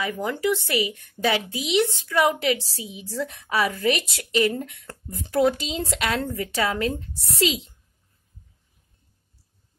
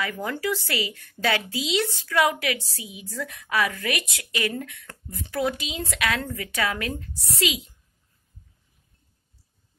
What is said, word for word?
I want to say that these sprouted seeds are rich in proteins and vitamin C.